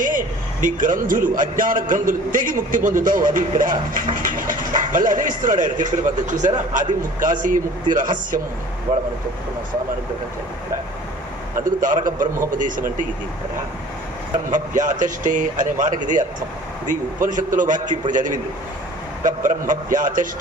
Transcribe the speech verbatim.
నీ గ్రంథులు, అజ్ఞాన గ్రంథులు తెగి ముక్తి పొందుతావు. అది ఇక్కడ మళ్ళీ అదే ఇస్తున్నాడు ఆయన చెప్పిన పద్ధతి. చూసారా, అది కాశీ ముక్తి రహస్యం. ఇవాళ మనం చెప్పుకున్నాం స్వామి అనుగ్రహం ఇక్కడ. అందుకు తారక బ్రహ్మోపదేశం అంటే ఇది. ఇక్కడ బ్రహ్మ వ్యాచష్టే అనే మాటకి ఇదే అర్థం. ఇది ఉపనిషత్తులో వాక్యం ఇప్పుడు చదివింది. బ్రహ్మ వ్యాచష్ట